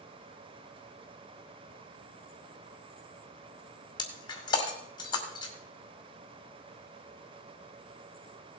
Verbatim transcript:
(no speech)